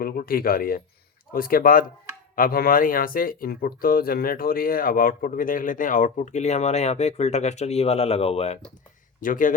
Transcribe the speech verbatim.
बिल्कुल ठीक आ रही है। उसके बाद अब हमारे यहाँ से इनपुट तो जनरेट हो रही है, अब आउटपुट भी देख लेते हैं। आउटपुट के लिए हमारा यहाँ पे एक फिल्टर कैस्टर ये वाला लगा हुआ है, जो कि अगर